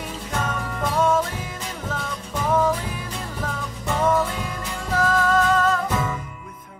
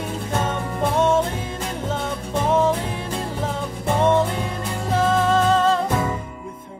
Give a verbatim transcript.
Falling in love, falling in love, falling in love with her